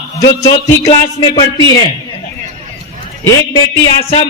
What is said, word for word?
जो चौथी क्लास में पढ़ती है, एक बेटी आशा